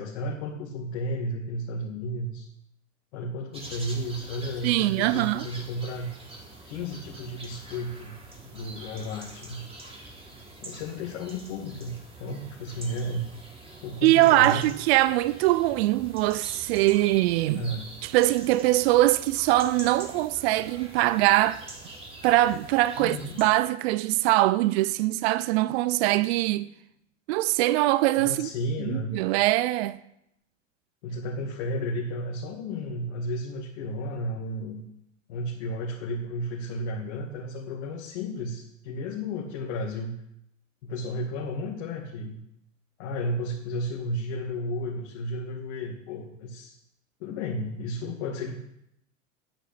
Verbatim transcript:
Assim, olha quanto custa um tênis aqui nos Estados Unidos, olha quanto custa isso, olha Sim, aham. Uh-huh. Você comprar quinze tipos de biscoito do Walmart. Você não tem saúde pública. Então, tipo assim, é... E eu acho que é muito ruim você, é. tipo assim, ter pessoas que só não conseguem pagar para para coisas básicas de saúde, assim, sabe? Você não consegue, não sei, não é uma coisa assim Vacina. incrível, é... Quando você tá com febre ali, que é só um, às vezes uma dipirona, um, um antibiótico ali por infecção de garganta, né? São problemas simples, que mesmo aqui no Brasil, o pessoal reclama muito, né? Que, ah, eu não consigo fazer a cirurgia no meu olho, cirurgia no meu joelho. Pô, mas tudo bem, isso pode ser